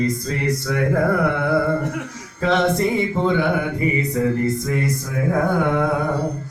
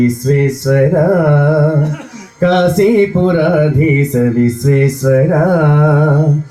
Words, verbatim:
విశ్వేశ్వరా కాశీపురాధీశ విశ్వేశ్వరా